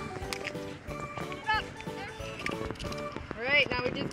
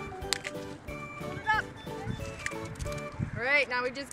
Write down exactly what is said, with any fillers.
All right, now we just